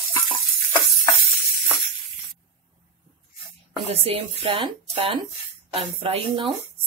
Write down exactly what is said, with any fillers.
In the same pan, pan I am frying now